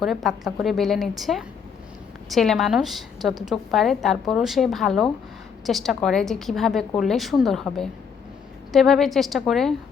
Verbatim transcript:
করে পাতলা করে বেলে নিচ্ছে। ছেলে মানুষ যতটুকু পারে, তারপরও সে ভালো চেষ্টা করে যে কিভাবে করলে সুন্দর হবে। তো এভাবে চেষ্টা করে